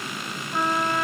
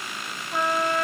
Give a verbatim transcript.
(no speech)